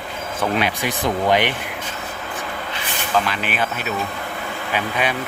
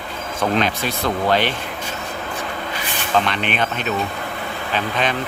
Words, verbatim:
ทรงแหนบสวยๆประมาณนี้ครับให้ดูแถมแถม